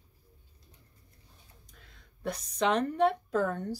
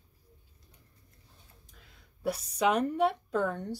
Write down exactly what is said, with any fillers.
The sun that burns